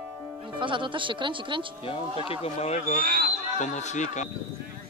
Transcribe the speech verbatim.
Koza to też się kręci, kręci. Ja mam takiego małego pomocnika.